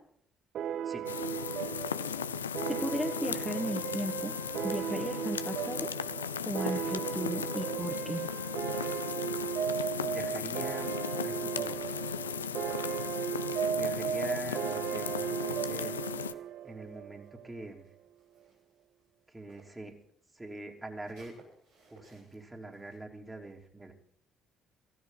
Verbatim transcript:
Sí. Si pudieras viajar en el tiempo, ¿viajarías al pasado o al futuro y por qué? Viajaría al futuro. Viajaría, no sé, en el momento que, que se, se alargue o se empiece a alargar la vida de, de,